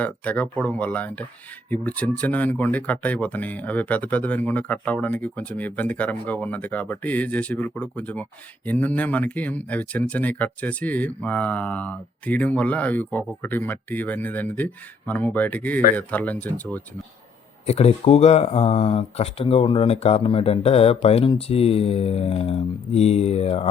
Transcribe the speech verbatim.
తెగకపోవడం వల్ల అంటే ఇప్పుడు చిన్న చిన్నవి అనుకోండి కట్ అయిపోతున్నాయి. అవి పెద్ద పెద్దవి అనుకోండి కట్ అవ్వడానికి కొంచెం ఇబ్బందికరంగా ఉన్నది కాబట్టి జేసీబీలు కూడా కొంచెం ఎన్నున్నాయి మనకి అవి చిన్న చిన్నవి కట్ చేసి తీయడం వల్ల అవి ఒక్కొక్కటి మట్టి ఇవన్నీ అనేది మనము బయటికి తరలించవచ్చును. ఇక్కడ ఎక్కువగా కష్టంగా ఉండడానికి కారణం ఏంటంటే పైనుంచి ఈ